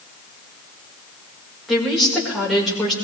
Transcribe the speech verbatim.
They reached the cottage where